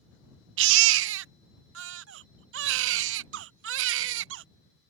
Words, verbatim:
(no speech)